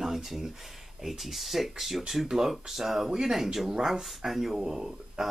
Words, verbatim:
nineteen eighty-six. You're two blokes. Uh, what are your names? You're Ralph and you're... Uh,